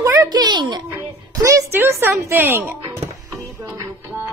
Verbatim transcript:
working. Please do something.